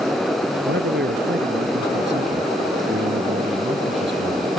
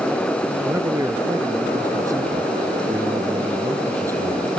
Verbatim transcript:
Whenever we were talking about this,